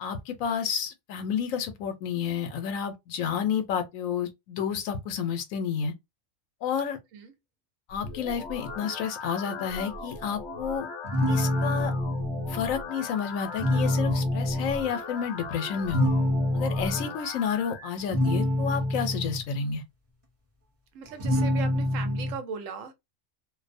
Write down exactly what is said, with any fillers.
आपके पास फैमिली का सपोर्ट नहीं है, अगर आप जा नहीं पाते हो, दोस्त आपको समझते नहीं हैं और हुँ। आपकी लाइफ में इतना स्ट्रेस आ जाता है कि आपको इसका फ़र्क नहीं समझ में आता कि ये सिर्फ़ स्ट्रेस है या फिर मैं डिप्रेशन में हूँ। अगर ऐसी कोई सिनेरियो आ जाती है, तो आप क्या सजेस्ट करेंगे? मतलब जैसे अभी आपने फैमिली का बोला,